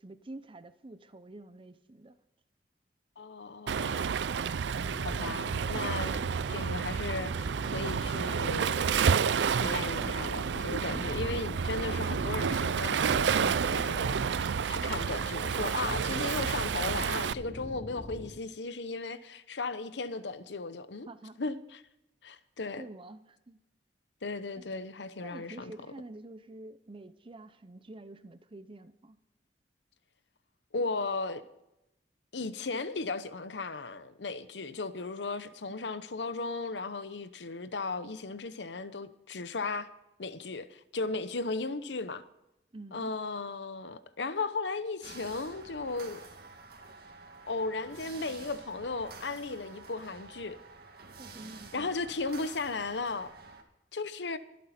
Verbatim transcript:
什么精彩的复仇这种类型的。哦，好吧，那我还是可以去有感觉，因为真的是很多人看过去说啊，今天又上头了啊，这个周末没有回你信息，是因为刷了一天的短剧，我就嗯，对，是吗？对对对，就还挺让人上头的。看的就是美剧啊、韩剧啊，有什么推荐吗？我以前比较喜欢看美剧，就比如说是从上初高中，然后一直到疫情之前，都只刷美剧，就是美剧和英剧嘛。嗯嗯，然后后来疫情就偶然间被一个朋友安利了一部韩剧，然后就停不下来了，就是